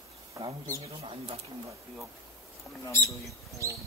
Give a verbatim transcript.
나무 종류도 많이 바뀐 것 같아요. 참나무도 있고